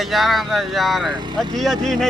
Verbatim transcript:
यार अंदर यार अच्छी अच्छी नहीं